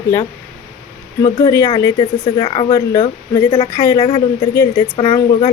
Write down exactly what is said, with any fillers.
ला मग घरी आले, त्याचं सगळं आवरलं, म्हणजे त्याला खायला घालून तर गेलतेच, पण आंघोळ घाल